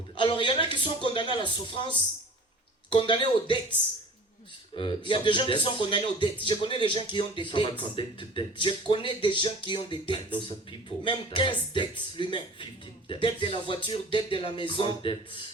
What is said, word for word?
Alors, il y en a qui sont condamnés à la souffrance, condamnés aux dettes. Euh, il y a des gens qui sont condamnés aux dettes. Je connais des gens qui ont des dettes. Je connais des gens qui ont des dettes. Même quinze dettes lui-même. Dette de la voiture, dette de la maison,